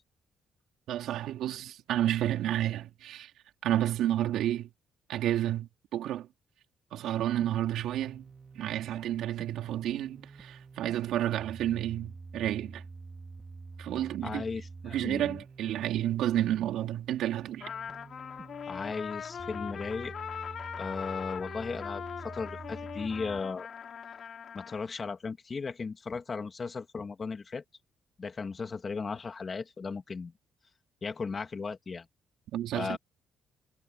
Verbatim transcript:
لا يا صاحبي، بص انا مش فارق معايا. انا بس النهارده ايه؟ اجازه. بكره وسهران النهارده شويه، معايا ساعتين تلاتة كده فاضيين، فعايز اتفرج على فيلم ايه رايق. فقلت مفيش عايز مفيش غيرك اللي هينقذني من الموضوع ده، انت اللي هتقولي. عايز فيلم رايق. آه والله انا الفتره اللي فاتت دي آه ما اتفرجتش على افلام كتير، لكن اتفرجت على مسلسل في رمضان اللي فات. ده كان مسلسل تقريبا عشر حلقات، فده ممكن ياكل معاك الوقت يعني. ده مسلسل.